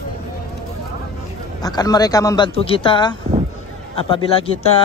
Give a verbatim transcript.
Akan mereka membantu kita apabila kita